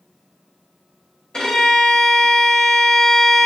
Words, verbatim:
(no speech)